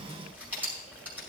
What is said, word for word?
(no speech)